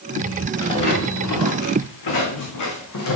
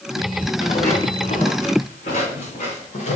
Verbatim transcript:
(no speech)